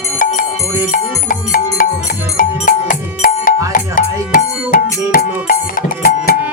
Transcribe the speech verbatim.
ওরে গুরু দিল high high গুরু দিল